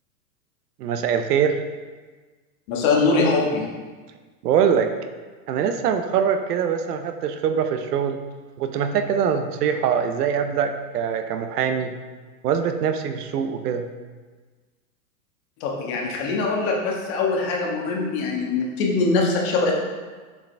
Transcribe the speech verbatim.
مساء الخير. مساء النور يا حبي. باقول لك أنا لسه متخرّج كده ولسه ما خدتش خبرة في الشغل، وكنت محتاج كده نصيحة إزاي أبدأ ك كمحامي وأثبت نفسي في السوق وكده. طب يعني خلّيني أقول لك بس أول حاجة مهم يعني إنك تبني لنفسك شبكة